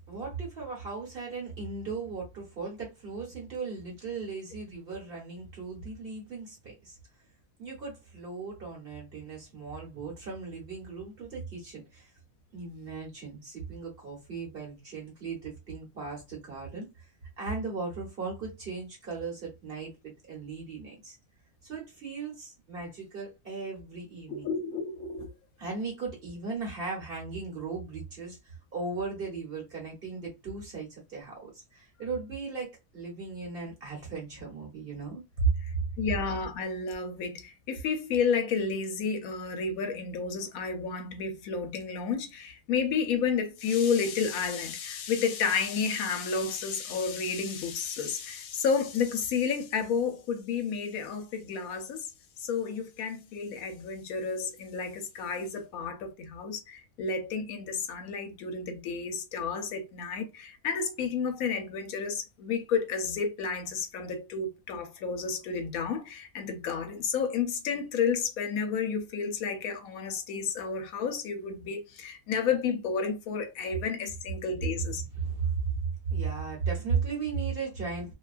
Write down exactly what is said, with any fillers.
What if our house had an indoor waterfall that flows into a little lazy river running through the living space? You could float on it in a small boat from living room to the kitchen. Imagine sipping a coffee while gently drifting past the garden, and the waterfall could change colors at night with L E D lights. So it feels magical every evening. And we could even have hanging rope bridges over the river connecting the two sides of the house. It would be like living in an adventure movie, you know? Yeah, I love it. If we feel like a lazy uh, river indoors, I want to be floating lounge, maybe even a few little island with a tiny hamlocks or reading books. So the ceiling above could be made of the glasses, so you can feel the adventurous in like a sky is a part of the house, letting in the sunlight during the day, stars at night. And speaking of an adventurous, we could uh, zip lines us from the two top floors to the down and the garden. So instant thrills whenever you feels like a honesty is our house, you would be never be boring for even a single days. Yeah, definitely we need a giant